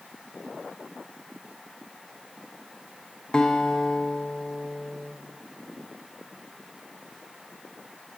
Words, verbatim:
(no speech)